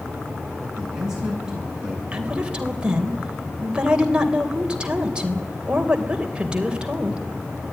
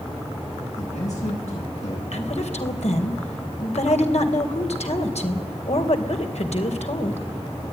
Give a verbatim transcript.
I would have told then, but I did not know whom to tell it to, or what good it could do if told.